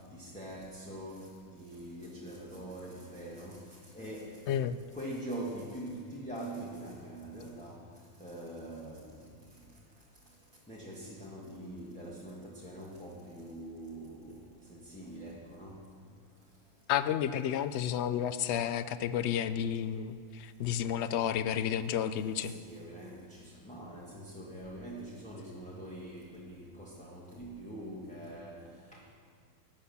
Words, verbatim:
di sterzo, di, di acceleratore, di freno, e mm. quei giochi più di tutti gli altri in realtà eh, necessitano di, della strumentazione un po' più sensibile, ecco, no? Ah, quindi praticamente ci sono diverse categorie di, di simulatori per i videogiochi, dici? Sì, ovviamente ci sono, no, nel senso che ovviamente ci sono i simulatori, quelli che costano molto di più, che